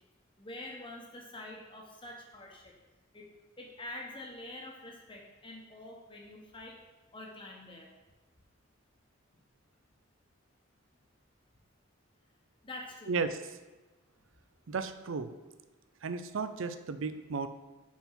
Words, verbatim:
where once the sight of such hardship. It, it adds a layer of respect and awe when you hike or climb there. That's true. Yes, that's true. And it's not just the big mount